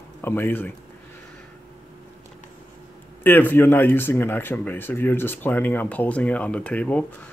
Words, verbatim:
amazing. If you're not using an action base, if you're just planning on posing it on the table,